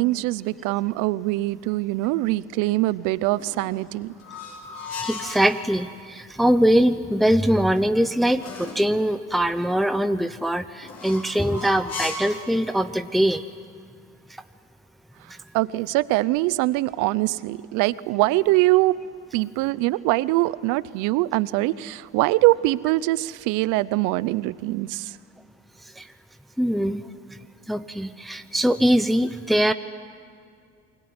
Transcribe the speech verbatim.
Things just become a way to, you know, reclaim a bit of sanity. Exactly. A well built morning is like putting armor on before entering the battlefield of the day. Okay, so tell me something honestly. Like, why do you people, you know, why do, not you, I'm sorry, why do people just fail at the morning routines? Hmm. Okay. So easy. There